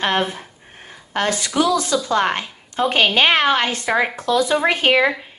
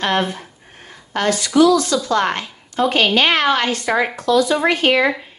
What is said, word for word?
of uh, school supply. Okay, now I start close over here